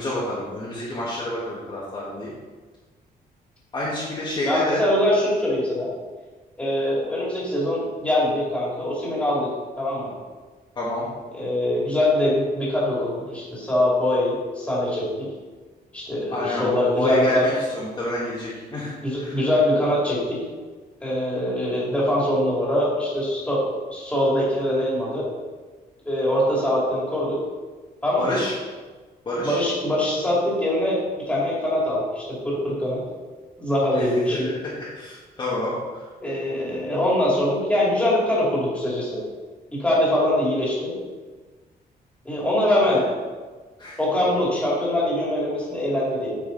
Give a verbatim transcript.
Bakalım. Önümüzdeki maçlara bakalım taraftarın değil. Aynı şekilde şeyde de... Sen olarak şunu söyleyeyim sana. Ee, önümüzdeki sezon geldi kanka. Osimhen'i aldık. Tamam mı? Tamam. Ee, güzel de bir kadro oldu. İşte sağ boy, sağda çektik. İşte sollar boya gelmek istiyorum. Muhtemelen gelecek. güzel, güzel bir kanat çektik. Ee, defans on numara. İşte stop, sol beklerden elmalı. Ee, orta sahalarını koruduk. Ama Barış. Barış. Barış, Barış sattık yerine bir tane kanat aldık. İşte pır pır kanat. Zaha diye bir şey. Tamam. Ee, ondan sonra yani güzel bir kanat kurduk kısacası. Icardi falan da iyileşti. Ee, ona rağmen Okan Buruk Şampiyonlar Ligi yönetmesinde eğlendi değil.